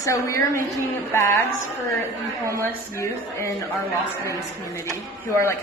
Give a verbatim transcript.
So we are making bags for the homeless youth in our Los Feliz community who are like